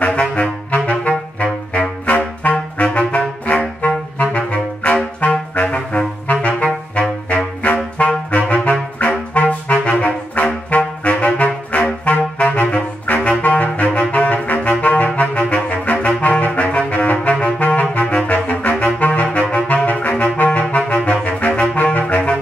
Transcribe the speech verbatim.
(no speech)